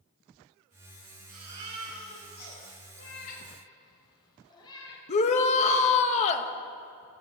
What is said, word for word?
(no speech)